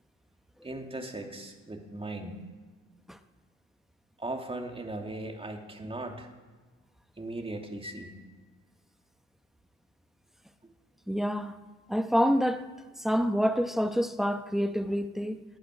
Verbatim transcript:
intersects with mine, often in a way I cannot immediately see. Yeah, I found that some what ifs also spark creativity